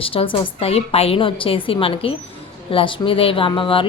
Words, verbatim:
Crystals వస్తాయి. పైన వచ్చేసి మనకి లక్ష్మీదేవి అమ్మవారు